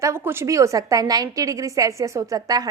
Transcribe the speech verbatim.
तब कुछ भी हो सकता है, नाइन्टी डिग्री सेल्सियस हो सकता है,